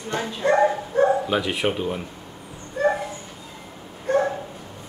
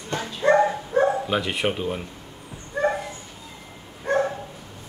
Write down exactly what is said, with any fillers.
Lunch is short one.